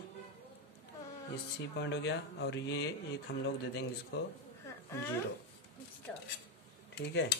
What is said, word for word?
ये C point हो गया और ये एक हम लोग दे देंगे इसको जीरो। ठीक है।